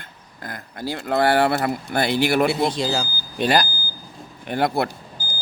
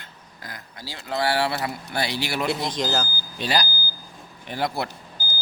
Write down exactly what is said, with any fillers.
อ่าอันนี้เราเรามาทำอันนี้ก็ลดสีเขียวยังเห็นแล้วเห็นแล้วกด